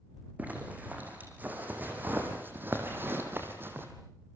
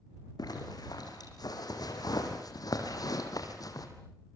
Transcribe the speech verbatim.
(no speech)